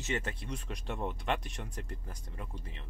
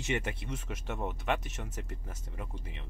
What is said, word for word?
Ile taki wóz kosztował w dwa tysiące piętnastym roku, gdy miał